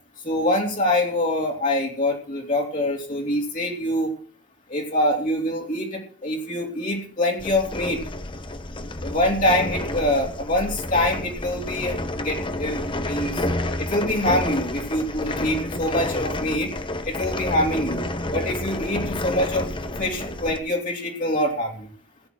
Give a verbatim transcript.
So once I uh, I got to the doctor, so he said you if uh, you will eat if you eat plenty of meat, one time it uh, once time it will be get uh, means it will be harm you if you eat so much of meat, it will be harming you. But if you eat so much of fish, plenty of fish, it will not harm you.